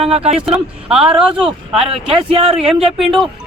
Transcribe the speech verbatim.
ఆ రోజు కేసీఆర్ ఏం చెప్పిండు,